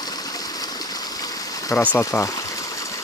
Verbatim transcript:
Красота.